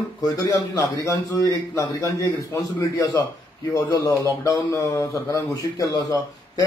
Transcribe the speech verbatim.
खंय तरी आमच्या नागरिकांचो एक नागरिकांची एक रिस्पॉन्सिबिलिटी आसा की हो जो लॉकडावन सरकारान घोशीत केल्लो आसा